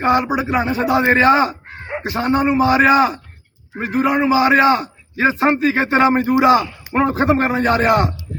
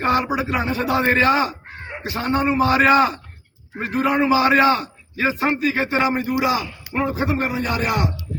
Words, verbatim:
Corporate ਘਰਾਣੇ ਸੱਦਾ ਦੇ ਰਿਹਾ, ਕਿਸਾਨਾਂ ਨੂੰ ਮਾਰਿਆ, ਮਜ਼ਦੂਰਾਂ ਨੂੰ ਮਾਰਿਆ। ਜਿਹੜੇ ਸੰਤੀ ਖੇਤਰ ਆ ਮਜ਼ਦੂਰ ਆ ਉਹਨਾਂ ਨੂੰ ਖਤਮ ਕਰਨ ਜਾ ਰਿਹਾ।